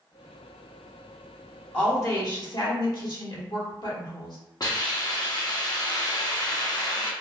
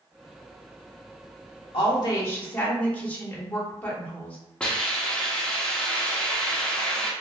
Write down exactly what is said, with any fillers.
All day she sat in the kitchen and worked buttonholes.